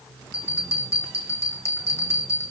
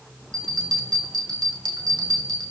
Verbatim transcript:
(no speech)